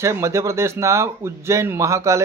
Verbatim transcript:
છે મધ્યપ્રદેશના ઉજ્જૈન મહાકાલે